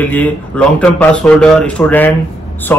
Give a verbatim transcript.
लिए long term पास holder, student,